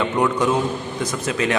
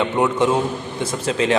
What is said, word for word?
upload करूँ तो सबसे पहले